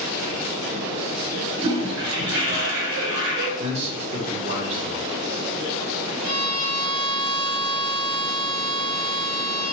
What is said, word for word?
This equipment wires them.